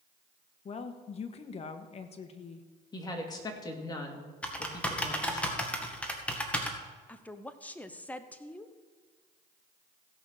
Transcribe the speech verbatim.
Well, you can go, answered he. He had expected none, but he could not. After what she has said to you?